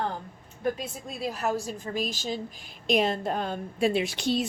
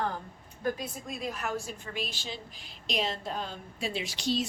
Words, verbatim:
Um, but basically they house information, and um, then there's keys